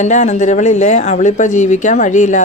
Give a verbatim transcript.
എൻ്റെ അനന്തരവളില്ലേ, അവളിപ്പോൾ ജീവിക്കാൻ വഴിയില്ല.